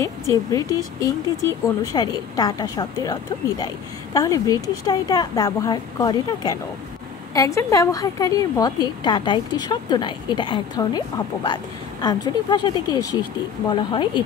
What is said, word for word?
যে ব্রিটিশ ইংরেজি অনুসারে টাটা শব্দের অর্থ বিদায়, তাহলে ব্রিটিশরা এটা ব্যবহার করে না কেন? একজন ব্যবহারকারীর মতে টাটা একটি শব্দ নয়, এটা এক ধরনের অপবাদ। আঞ্চলিক ভাষা থেকে এর সৃষ্টি, বলা হয়